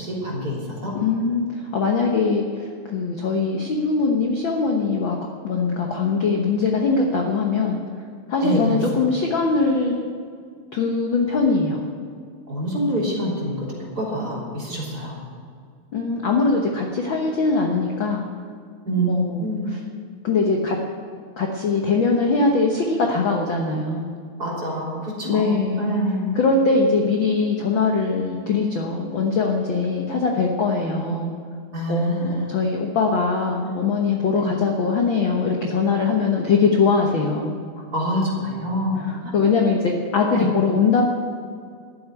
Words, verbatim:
혹시 관계에 있어서? 음. 아 만약에 그 저희 시부모님, 시어머니와 거 뭔가 관계에 문제가 생겼다고 하면 사실 네 저는 쪼끔 말씀하세요. 시간을 두는 편이에요. 어느 정도의 시간을 두니까 좀 효과가 있으셨어요? 음 아무래도 이제 같이 살지는 않으니까 뭐 음. 근데 이제 같 같이 대면을 해야 될 시기가 다가오잖아요. 맞아. 그렇죠. 네. 예. 그럴 때 이제 미리 전화를 드리죠. "언제, 언제 찾아뵐 거예요. 어 아. 저희 오빠가 어머니 보러 네. 가자고 하네요." 이렇게 전화를 하면은 되게 좋아하세요. 아 정말요? 그 왜냐면 이제 아들이 예. 보러 온다